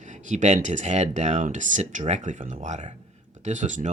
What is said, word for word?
He bent his head down to sip directly from the water, but this was no